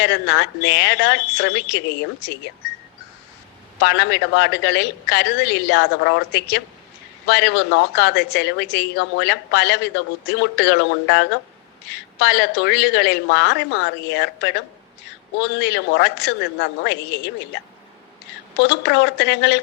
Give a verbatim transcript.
നേടാൻ ശ്രമിക്കുകയും ചെയ്യും. പണമിടപാടുകളിൽ കരുതലില്ലാതെ പ്രവർത്തിക്കും. വരവ് നോക്കാതെ ചെലവ് ചെയ്യുക മൂലം പലവിധ ബുദ്ധിമുട്ടുകളും ഉണ്ടാകും. പല തൊഴിലുകളിൽ മാറി മാറി ഏർപ്പെടും. ഒന്നിലും ഉറച്ചു നിന്നെന്ന് വരികയുമില്ല. പൊതുപ്രവർത്തനങ്ങളിൽ